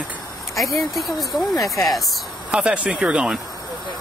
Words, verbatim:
I didn't think I was going that fast. How fast do you think you were going?